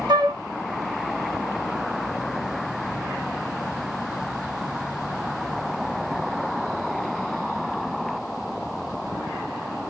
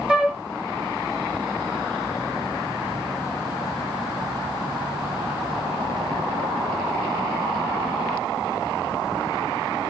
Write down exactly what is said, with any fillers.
(no speech)